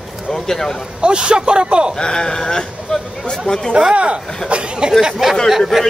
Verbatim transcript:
Oh, chocorocó! Ah,